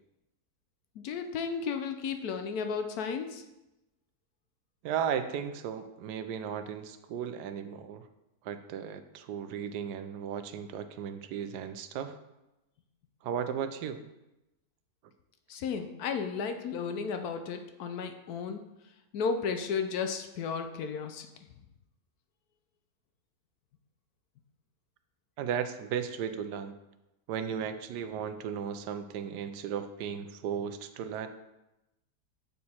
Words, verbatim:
Do you think you will keep learning about science? Yeah, I think so. Maybe not in school anymore, but uh, through reading and watching documentaries and stuff. How what about you? Same. I like learning about it on my own. No pressure, just pure curiosity. Uh, That's the best way to learn when you actually want to know something instead of being forced to learn.